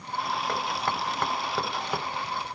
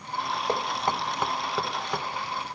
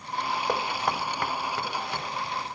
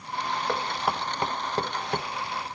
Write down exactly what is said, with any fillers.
(no speech)